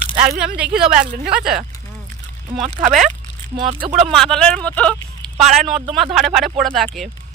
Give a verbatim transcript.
একদিন আমি দেখিয়ে দেবো একদিন, ঠিক আছে? মদ খাবে, মদকে পুরো মাতালের মতো পাড়ায় নর্দমার ধারে ফাড়ে পড়ে থাকে।